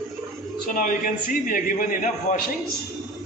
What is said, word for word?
So now you can see we are given enough washings.